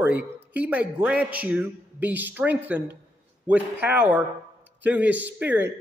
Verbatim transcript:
glory, he may grant you be strengthened with power through his Spirit